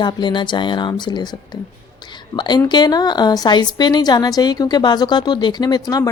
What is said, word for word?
आप लेना चाहें आराम से ले सकते हैं। इनके ना साइज़ पे नहीं जाना चाहिए क्योंकि बाज़ औक़ात वो देखने में इतना